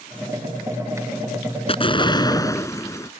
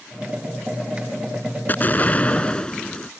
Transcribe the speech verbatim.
(no speech)